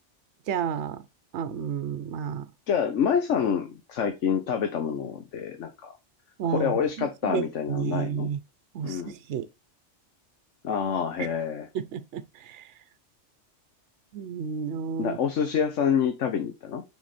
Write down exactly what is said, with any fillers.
じゃあ、あ、うん、まじゃあ、舞さん、最近食べたもので、なんか、あ、これは美味しかったみたいですなのないの？ね。お寿うん。司。ああ、へえ。うんな、の、お寿司屋さんに食べに行ったの？